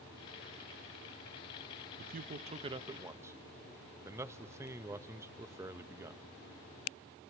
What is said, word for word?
The pupil took it up at once, and thus the singing lessons were fairly begun.